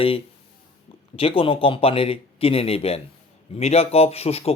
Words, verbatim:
যে কোনো কোম্পানির কিনে নেবেন। মিরাকপ শুষ্ক